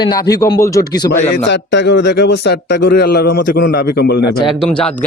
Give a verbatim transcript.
নাভি কম্বল চোট কিছু পাইলাম না। চারটা গরু দেখাবো, চারটা গরু আল্লাহর রহমতে কোনো নাভি কম্বল নেই। আচ্ছা, একদম জাত